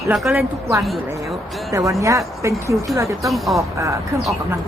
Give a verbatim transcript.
เราก็เล่นทุกวันอยู่แล้วแต่วันนี้เป็นคิวที่เราจะต้องออกเอ่อเครื่องออกกำลัง